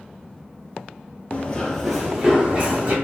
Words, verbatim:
(no speech)